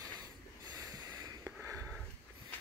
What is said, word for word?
(no speech)